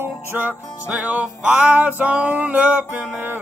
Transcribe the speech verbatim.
truck, still fires on up in there.